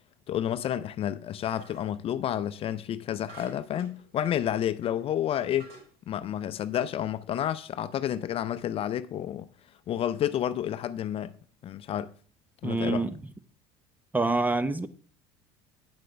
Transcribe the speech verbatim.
تقول له مثلا احنا الأشعة بتبقى مطلوبة علشان في كذا حالة، فاهم، واعمل اللي عليك. لو هو ايه ما, ما صدقش او ما اقتنعش، اعتقد انت كده عملت اللي عليك و... وغلطته برضو الى حد ما. مش عارف، ولا إنت ايه رأيك؟ امم. آه، بالنسبة